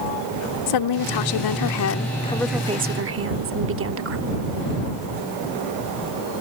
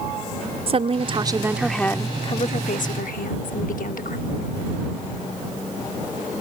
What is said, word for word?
Suddenly, Natasha bent her head, covered her face with her hands, and began to cry.